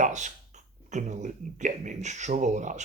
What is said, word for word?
that's going to get me in trouble. That's